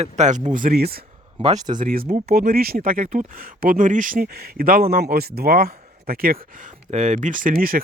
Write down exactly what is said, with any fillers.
Теж був зріз. Бачите, зріз був по однорічній, так як тут, по однорічній. І дало нам ось два таких більш сильніших